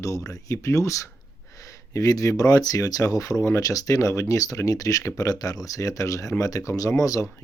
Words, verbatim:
добре. І плюс від вібрації оця гофрована частина в одній стороні трішки перетерлася. Я теж герметиком замазав.